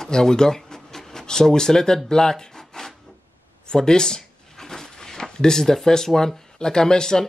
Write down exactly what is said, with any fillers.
There we go. So we selected black for this. This is the first one. Like I mentioned,